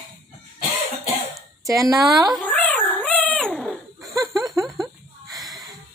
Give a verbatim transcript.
channel